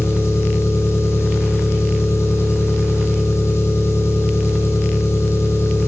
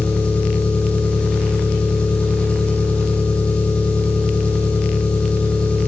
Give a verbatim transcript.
(no speech)